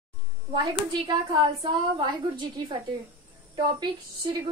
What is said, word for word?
ਵਾਹਿਗੁਰੂ ਜੀ ਕਾ ਖਾਲਸਾ, ਵਾਹਿਗੁਰੂ ਜੀ ਕੀ ਫਤਿਹ। टॉपिक श्री